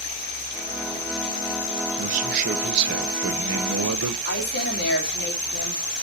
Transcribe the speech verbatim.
Listenership is hell, but you need no other. I sent him there to make him